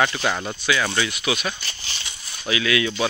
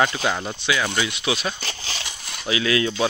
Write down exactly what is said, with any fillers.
बाटोको हालत चाहिँ हाम्रो यस्तो छ अहिले यो